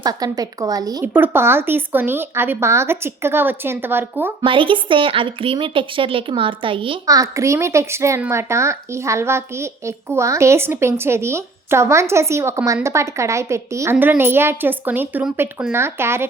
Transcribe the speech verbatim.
పక్కన పెట్టుకోవాలి. ఇప్పుడు పాలు తీసుకొని అవి బాగా చిక్కగా వచ్చేంత వరకు మరిగిస్తే అవి క్రీమీ టెక్స్చర్ లేకి మారుతాయి. ఆ క్రీమీ టెక్స్చర్ అన్నమాట ఈ హల్వాకి ఎక్కువ టేస్ట్ ని పెంచేది. స్టవ్ ఆన్ చేసి ఒక మందపాటి కడాయి పెట్టి అందులో నెయ్యి యాడ్ చేసుకుని తురుము పెట్టుకున్న క్యారెట్